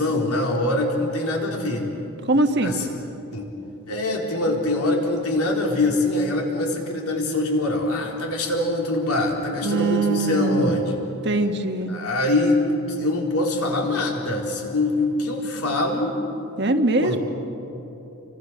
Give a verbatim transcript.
Não, na hora que não tem nada a ver. Como assim? assim é, tem, uma, tem hora que não tem nada a ver, assim, aí ela começa a querer dar lição de moral. Ah, tá gastando muito no bar, tá gastando hum, muito não sei aonde. Entendi. Aí eu não posso falar nada. O que eu falo... É mesmo?